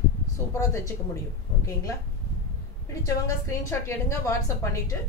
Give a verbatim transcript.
சூப்பரா தைச்சிக்க முடியும் ஓகேங்களா பிடிச்சவங்க ஸ்கிரீன்ஷாட் எடுங்க வாட்ஸ்அப் பண்ணிட்டு